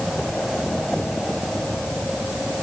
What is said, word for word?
(no speech)